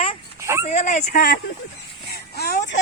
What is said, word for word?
ไปซื้ออะไรฉันเอาเธอ